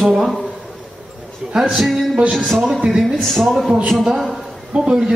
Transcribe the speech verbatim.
olan her şeyin başı sağlık dediğimiz sağlık konusunda bu bölge